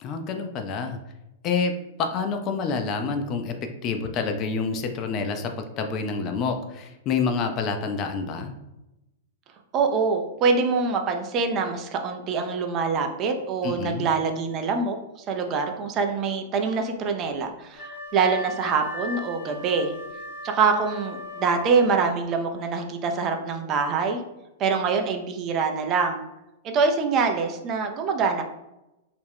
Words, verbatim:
Ah, gano'n pala. Eh, paano ko malalaman kung epektibo talaga yung citronella sa pagtaboy ng lamok? May mga palatandaan ba? Oo, pwede mong mapansin na mas kaunti ang lumalapit o Mm. naglalagi na lamok sa lugar kung saan may tanim na sitronela, lalo na sa hapon o gabi. Tsaka kung dati maraming lamok na nakikita sa harap ng bahay, pero ngayon ay bihira na lang. Ito ay senyales na gumagana.